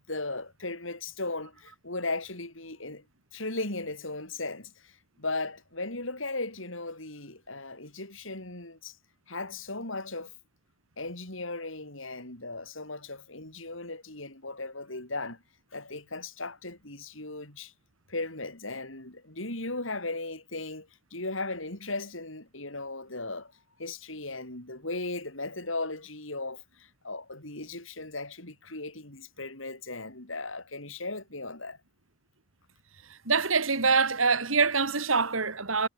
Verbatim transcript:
the pyramid stone would actually be in, thrilling in its own sense. But when you look at it, you know, the uh, Egyptians had so much of engineering and uh, so much of ingenuity in whatever they done, that they constructed these huge pyramids. And do you have anything, do you have an interest in, you know, the history and the way, the methodology of uh, the Egyptians actually creating these pyramids? And uh, can you share with me on that? Definitely, but uh, here comes the shocker about